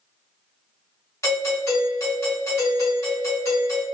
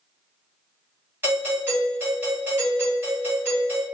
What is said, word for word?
(no speech)